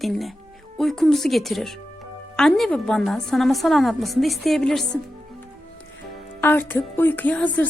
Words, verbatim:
dinle. Uykumuzu getirir. Anne ve babandan sana masal anlatmasını da isteyebilirsin. Artık uykuya hazırsın.